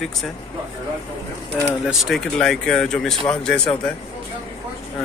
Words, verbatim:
है, let's take it like जो मिसवाक जैसा होता है।